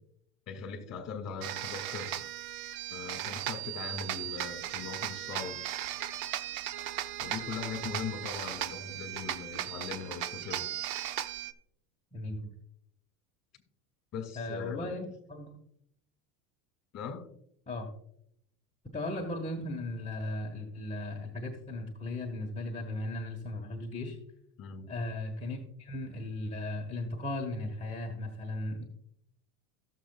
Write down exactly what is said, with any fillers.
هيخليك تعتمد على نفسك أكتر، هتعرف تتعامل في المواقف الصعبة. دي كلها حاجات مهمة طبعا الواحد لازم يتعلمها ويكتسبها. جميل. بس آه والله اتفضل. نعم اه كنت اقول لك برضه يمكن من ال- ال- الحاجات الانتقاليه بالنسبه لي بقى، بما ان انا لسه ما دخلتش جيش. مم. آه كان يمكن ال- الانتقال من الحياه مثلا